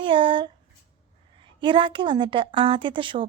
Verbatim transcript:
ഇറാഖിൽ വന്നിട്ട് ആദ്യത്തെ ഷോപ്പ്